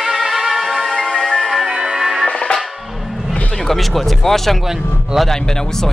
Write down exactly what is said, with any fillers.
Itt vagyunk a miskolci farsangon, a Ladányben huszonhét